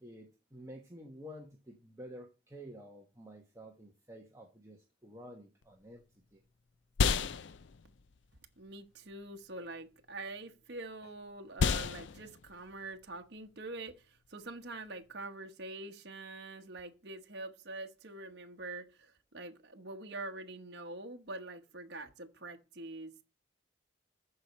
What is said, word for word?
It makes me want to take better care of myself instead of just running on empty. Me too. So like I feel uh, like just calmer talking through it. So sometimes like conversations like this helps us to remember like what we already know, but like forgot to practice